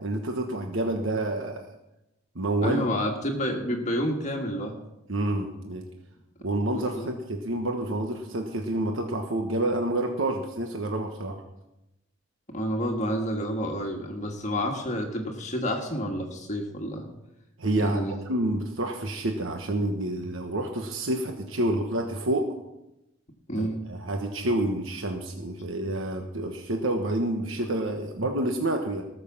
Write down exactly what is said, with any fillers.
إن أنت تطلع الجبل ده موال. أيوة بتبقى بيبقى يوم كامل لوحده. امم والمنظر في سانت كاترين برضه، المناظر في سانت كاترين لما تطلع فوق الجبل، أنا ما جربتهاش بس نفسي أجربها بصراحة. أنا برضه عايز أجربها قريب يعني، بس ما أعرفش تبقى في الشتاء أحسن ولا في الصيف ولا هي إيه عادة بالظبط. بتطرح في الشتاء عشان الج- لو رحت في الصيف هتتشوي، لو طلعت فوق أمم. هتتشوي من الشمس يعني. هي بتبقى في الشتاء، وبعدين في الشتاء برضه اللي سمعته يعني